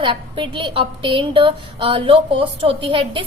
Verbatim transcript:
rapidly obtained low cost होती है,